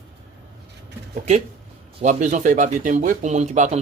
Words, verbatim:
Ok? Ou a besoin de faire papier timbré pour moun qui pas